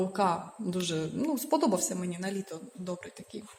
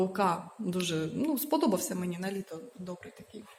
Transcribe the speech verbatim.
Лука дуже, ну, сподобався мені на літо, добрий такий.